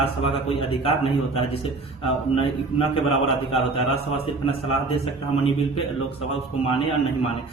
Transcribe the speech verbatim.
राज्यसभा का कोई अधिकार नहीं होता है, जिसे न के बराबर अधिकार होता है। राज्यसभा सिर्फ न सलाह दे सकता है मनी बिल पे, लोकसभा उसको माने या नहीं माने।